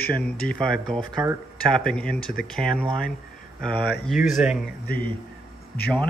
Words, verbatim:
D five golf cart tapping into the can line uh, using the John